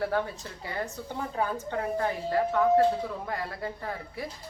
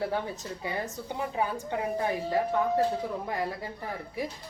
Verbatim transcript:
தான் வச்சுருக்கேன். சுத்தமாக டிரான்ஸ்பரண்ட்டாக இல்லை, பார்க்கறதுக்கு ரொம்ப எலகண்ட்டாக இருக்குது.